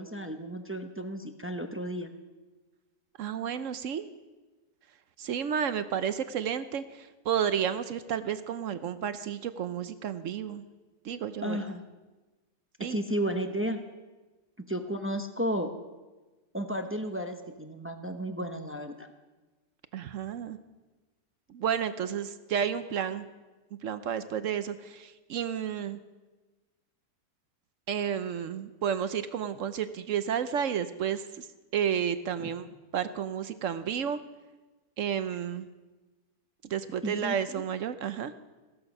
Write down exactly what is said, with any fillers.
a algún otro evento musical otro día. Ah, bueno, sí. Sí, mae, me parece excelente. Podríamos ir tal vez como a algún barcillo con música en vivo. Digo yo, ¿verdad? Ajá. Sí, Sí. sí, buena idea. Yo conozco un par de lugares que tienen bandas muy buenas, la verdad. Ajá. Bueno, entonces ya hay un plan, un plan para después de eso. Y mm, em, podemos ir como a un conciertillo de salsa y después eh, también par con música en vivo. em, después Y de la de sí, Son Mayor. Ajá.